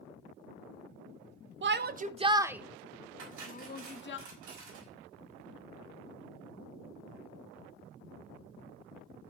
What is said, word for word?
Why won't you die? Why won't you die?